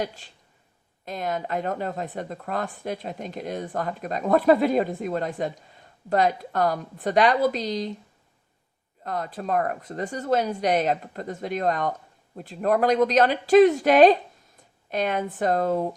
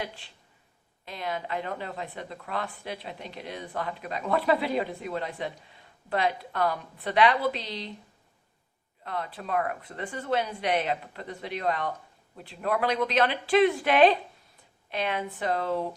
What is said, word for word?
stitch, and I don't know if I said the cross stitch. I think it is. I'll have to go back and watch my video to see what I said. But, um, so that will be uh, tomorrow. So this is Wednesday. I put this video out, which normally will be on a Tuesday. And so